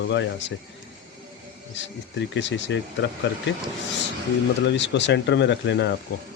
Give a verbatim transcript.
होगा यहाँ से इस इस तरीके से इसे एक तरफ करके मतलब इसको सेंटर में रख लेना है आपको।